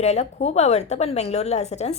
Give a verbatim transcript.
फिरायला खूप आवडतं, पण बेंगलोरला असा चान्स